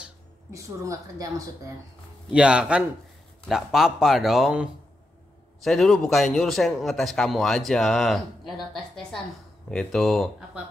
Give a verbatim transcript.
disuruh nggak kerja maksudnya? Ya kan nggak apa-apa dong. Saya dulu bukannya nyuruh, saya ngetes kamu aja. Hmm, gak ada tes-tesan. Gitu. Apa